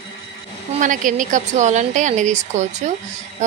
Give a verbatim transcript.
మనకి ఎన్ని కప్స్ కావాలంటే అన్ని తీసుకోవచ్చు.